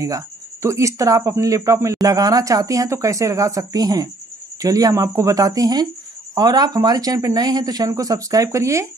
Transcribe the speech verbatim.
तो इस तरह आप अपने लैपटॉप में लगाना चाहते हैं तो कैसे लगा सकते हैं, चलिए हम आपको बताते हैं। और आप हमारे चैनल पर नए हैं तो चैनल को सब्सक्राइब करिए